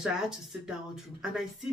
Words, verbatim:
So I had to sit down too, and I see